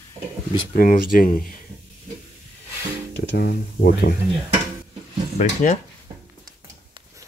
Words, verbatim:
Без принуждений. Та-дам. Вот он. Брехня?